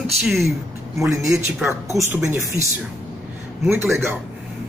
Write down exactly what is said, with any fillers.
Molinete para custo-benefício. Muito legal.